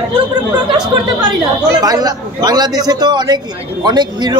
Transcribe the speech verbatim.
প্রকাশ করতে পারি না। বাংলাদেশে তো অনেক অনেক হিরো